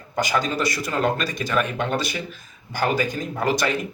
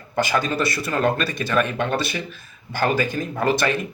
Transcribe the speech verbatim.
বা স্বাধীনতার সূচনা লগ্নে থেকে যারা এই বাংলাদেশে ভালো দেখেনি, ভালো চায়নি,